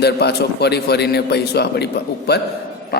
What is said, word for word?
અંદર પાછો ફરી ફરીને પૈસો આપણી ઉપર